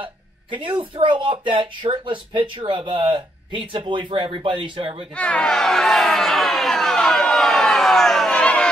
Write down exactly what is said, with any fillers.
Can you throw up that shirtless picture of a Pizza Boy for everybody so everyone can see it?